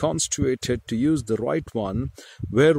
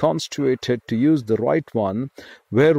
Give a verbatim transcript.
constituted to use the right one, where